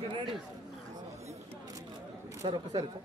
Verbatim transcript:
sir ఒకసారి sir